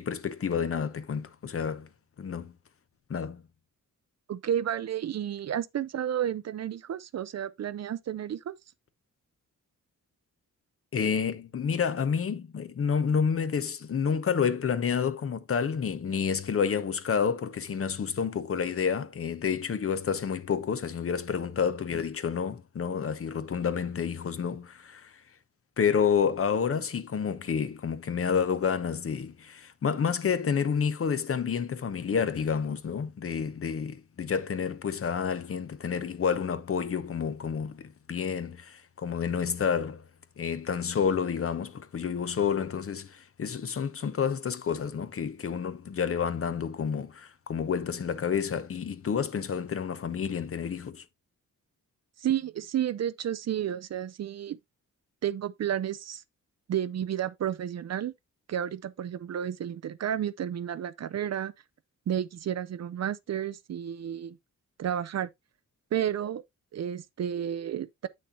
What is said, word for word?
perspectiva de nada, te cuento. O sea, no, nada. Ok, vale. ¿Y has pensado en tener hijos? O sea, ¿planeas tener hijos? Eh, mira, a mí eh, no, no me des, nunca lo he planeado como tal, ni, ni es que lo haya buscado, porque sí me asusta un poco la idea. Eh, de hecho, yo hasta hace muy poco, o sea, si me hubieras preguntado, te hubiera dicho no, no, así rotundamente hijos no. Pero ahora sí como que, como que me ha dado ganas de, ma- más que de tener un hijo de este ambiente familiar, digamos, ¿no? De, de, de ya tener pues a alguien, de tener igual un apoyo como, como de bien, como de no estar eh, tan solo, digamos, porque pues yo vivo solo, entonces es- son, son todas estas cosas, ¿no? Que, que uno ya le van dando como, como vueltas en la cabeza. ¿Y, y tú has pensado en tener una familia, en tener hijos? Sí, sí, de hecho sí. O sea, sí tengo planes de mi vida profesional, que ahorita, por ejemplo, es el intercambio, terminar la carrera, de ahí quisiera hacer un máster y trabajar. Pero, este,